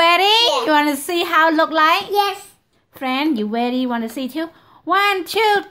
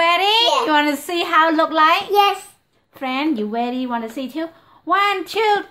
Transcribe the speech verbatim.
Ready? Yeah. You want to see how it look like? Yes. Friend, you ready? Want to see too? One, two.